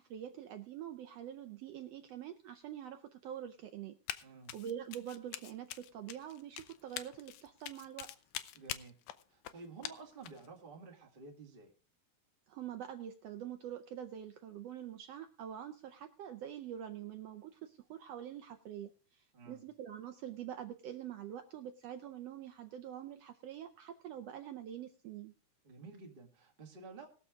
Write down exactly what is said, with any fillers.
الحفريات القديمة وبيحلّلوا الدي إن إيه كمان عشان يعرفوا تطوّر الكائنات، إمم. وبيراقبوا برضه الكائنات في الطبيعة وبيشوفوا التغيرات اللي بتحصل مع الوقت. جميل. طيب هم أصلًا بيعرفوا عُمر الحفريات دي إزاي؟ هُم بقى بيستخدموا طرق كده زي الكربون المُشع أو عنصر حتى زي اليورانيوم الموجود في الصخور حوالين الحفرية، إمم. نسبة العناصر دي بقى بتقل مع الوقت وبتساعدهم إنهم يحددوا عمر الحفرية حتى لو بقى لها ملايين السنين. جميل جدًا، بس لو لقوا